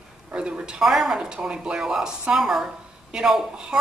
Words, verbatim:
or the retirement of Tony Blair last summer, you know,